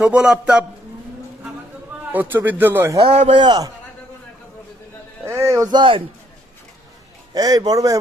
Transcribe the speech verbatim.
সবল আফতাব উচ্চ বিদ্যালয়। হ্যাঁ ভাইয়া, এই হোসাইন, এই বড় ভাই।